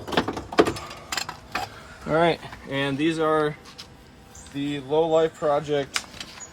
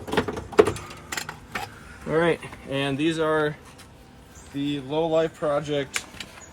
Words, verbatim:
All right, and these are the Low Life Project